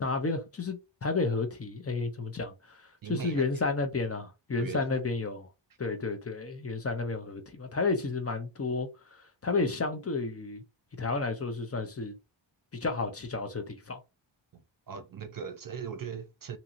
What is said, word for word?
哪边？就是台北合体，哎，怎么讲？就是圆山那边啊，圆山那边有，对对对，圆山那边有合体嘛。台北其实蛮多，台北相对于以台湾来说是算是比较好骑脚踏车的地方。哦，那个，我觉得